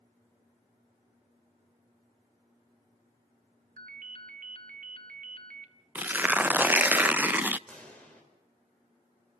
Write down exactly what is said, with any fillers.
(no speech)